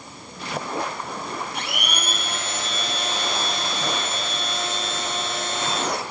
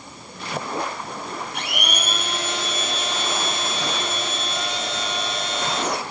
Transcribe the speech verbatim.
(no speech)